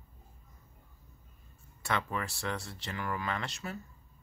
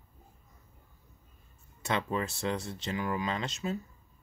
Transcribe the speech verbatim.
Top where it says General Management.